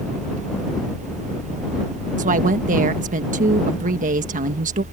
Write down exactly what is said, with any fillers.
So I went there and spent two or three days telling him stories.